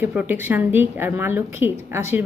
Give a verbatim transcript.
protection দিক আর মা লক্ষ্মীর আশীর্বাদ